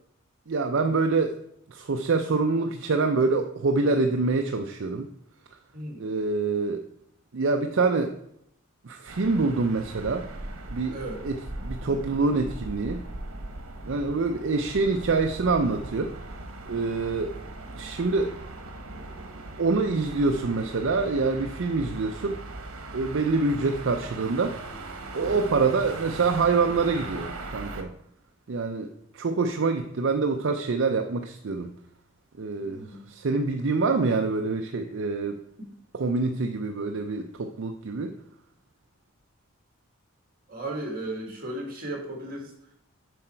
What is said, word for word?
Ya ben böyle sosyal sorumluluk içeren böyle hobiler edinmeye çalışıyorum. Ee, Hmm. Ya bir tane film buldum mesela. Bir Evet. et- bir topluluğun etkinliği. Yani böyle bir eşeğin hikayesini anlatıyor. Ee, Şimdi onu izliyorsun mesela. Yani bir film izliyorsun. e, Belli bir ücret karşılığında. O, o para da mesela hayvanlara gidiyor kanka. Yani çok hoşuma gitti. Ben de bu tarz şeyler yapmak istiyorum. Ee, Senin bildiğin var mı yani böyle bir şey, e, community gibi böyle bir topluluk gibi? Abi e, şöyle bir şey yapabiliriz.